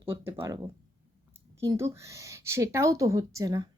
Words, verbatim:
করতে পারবো, কিন্তু সেটাও তো হচ্ছে না।